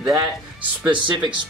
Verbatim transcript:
that specific sport